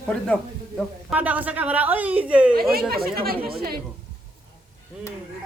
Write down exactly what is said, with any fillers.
Pwede daw. Pwede ako sa camera. Oy, J! Pwede ako sa camera.